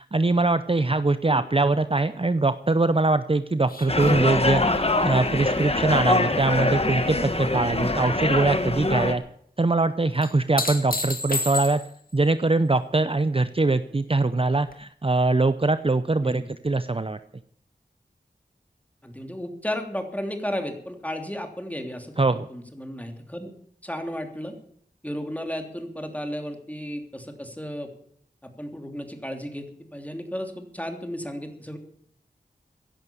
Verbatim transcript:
आणि मला वाटतं ह्या गोष्टी आपल्यावरच आहे आणि डॉक्टरवर मला वाटतंय की डॉक्टरकडून योग्य अ, प्रिस्क्रिप्शन आणावी. त्यामध्ये कोणते पथ्य पाळावेत, औषध गोळ्या कधी घ्याव्यात. तर मला वाटतं ह्या गोष्टी आपण डॉक्टरकडे सोडाव्यात. जेणेकरून डॉक्टर आणि घरचे व्यक्ती त्या रुग्णाला अ, लवकरात लवकर बरे करतील असं मला वाटतंय. अगदी म्हणजे उपचार डॉक्टरांनी करावेत, पण काळजी आपण घ्यावी असं हो, थोडक्यात हो. तुमचं म्हणणं आहे. तर खरंच छान वाटलं, की रुग्णालयातून परत आल्यावरती कसं-कसं आपण रुग्णाची काळजी घेतली पाहिजे आणि खरंच खूप छान तुम्ही सांगितलं सगळं